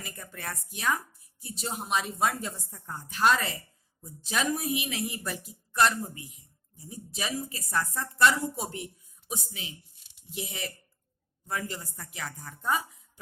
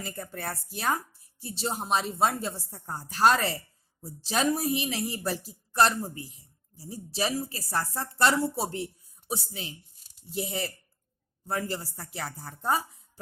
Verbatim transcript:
करने का प्रयास किया कि जो हमारी वर्ण व्यवस्था का आधार है वो जन्म ही नहीं बल्कि कर्म भी है, यानी जन्म के साथ साथ कर्म को भी उसने यह वर्ण व्यवस्था के आधार का